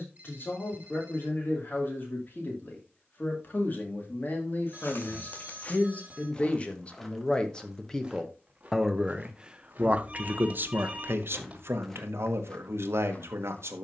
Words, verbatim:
dissolved representative houses repeatedly for opposing with manly firmness his invasions on the rights of the people. Sowerberry walked at a good smart pace in front, and Oliver, whose legs were not so